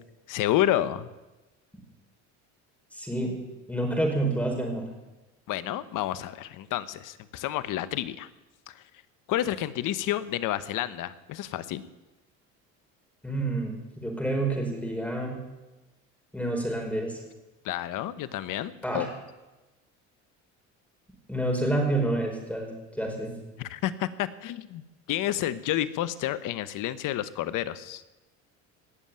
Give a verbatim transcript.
¿Seguro? Sí, no creo que me puedas ganar. Bueno, vamos a ver. Entonces, empezamos la trivia. ¿Cuál es el gentilicio de Nueva Zelanda? Eso es fácil. Mm, yo creo que sería neozelandés. Claro, yo también. Ah, neozelandio no es, ya, ya sé. ¿Quién es el Jodie Foster en El silencio de los corderos?